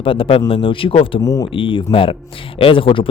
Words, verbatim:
напевно, не очікував, тому і вмер. Я заходжу